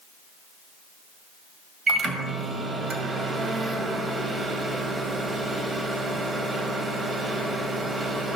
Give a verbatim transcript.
(no speech)